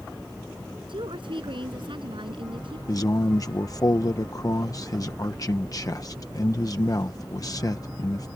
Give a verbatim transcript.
Two or three grains of tantamine in the key. His arms were folded across his arching chest, and his mouth was set in the